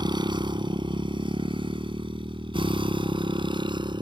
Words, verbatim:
(no speech)